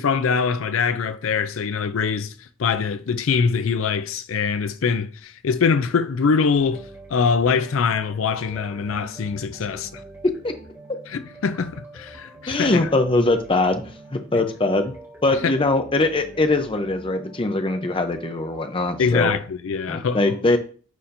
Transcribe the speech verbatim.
from Dallas. My dad grew up there, so you know, raised by the the teams that he likes, and it's been it's been a br- brutal uh, lifetime of watching them and not seeing success. Oh, that's bad. That's bad. But you know, it, it it is what it is, right? The teams are going to do how they do or whatnot. Exactly. So, yeah. They they